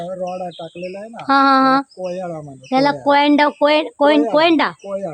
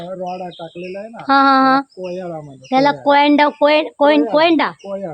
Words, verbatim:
rod टाकलेला आहे ना, हा हा हा, कोयळामध्ये त्याला कोयंडा कोयन कोयन कोयंडा